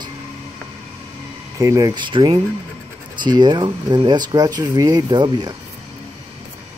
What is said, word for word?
Kayna Extreme, T L, and S Scratchers V eight W.